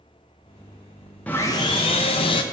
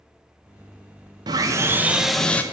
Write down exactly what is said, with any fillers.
(no speech)